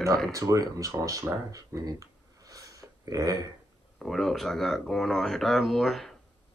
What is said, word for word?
You're not into it, I'm just gonna smash. I mean, yeah. What else I got going on here? Do I have more?